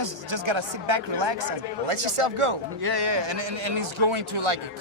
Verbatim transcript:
Just gotta sit back, relax, and let yourself go. Yeah, yeah, and, and, and he's going to like